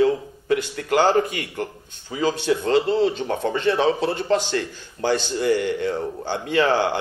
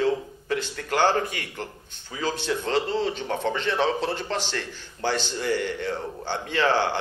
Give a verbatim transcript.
Eu prestei, claro que fui observando de uma forma geral por onde passei, mas é, a minha...